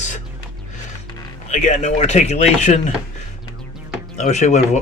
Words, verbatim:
Again, no articulation. I wish I would have